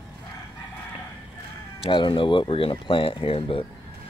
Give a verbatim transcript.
I don't know what we're gonna plant here, but